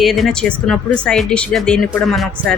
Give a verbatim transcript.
ఏదైనా చేసుకున్నప్పుడు సైడ్ డిష్గా దీన్ని కూడా మనం ఒకసారి